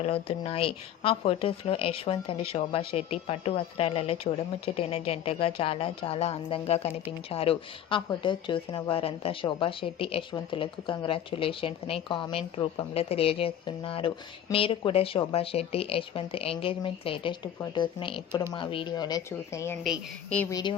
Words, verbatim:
అవుతున్నాయి. ఆ ఫొటోస్లో యశ్వంత్ అండ్ శోభా శెట్టి పట్టు వస్త్రాలలో చూడముచ్చటైన జంటగా చాలా చాలా అందంగా కనిపించారు. ఆ ఫొటోస్ చూసిన వారంతా శోభా శెట్టి యశ్వంతులకు కంగ్రాచ్యులేషన్స్ అని కామెంట్ రూపంలో తెలియజేస్తున్నారు. మీరు కూడా శోభా శెట్టి యశ్వంత్ ఎంగేజ్మెంట్ లేటెస్ట్ ఫొటోస్ని ఇప్పుడు మా వీడియోలో చూసేయండి. ఈ వీడియో